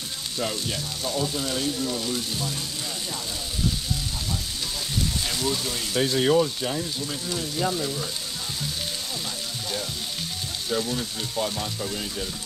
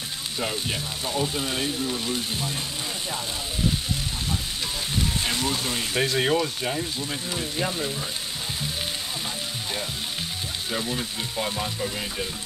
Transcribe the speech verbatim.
So yeah, so ultimately we were losing money. And we were doing... These are yours, James? We're meant to do this in February. Yeah. So we're meant to do five months, but we only did